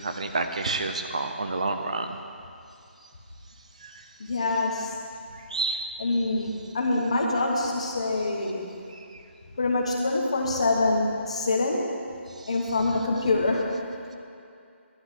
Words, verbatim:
have any back issues on the long run. Yes. I mean, I mean, my job is to stay pretty much twenty-four seven sitting in front of the computer.